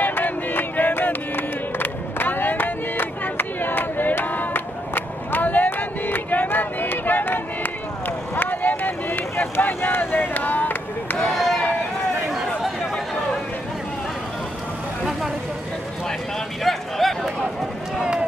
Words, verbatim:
Hemendik, hemendik, hemendik hasi aldera. Hemendik, hemendik, hemendik, hemendik Espainia aldera. Estaba mirando.